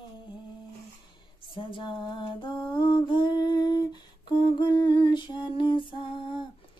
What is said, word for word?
सजा दो घर को गुलशन सा,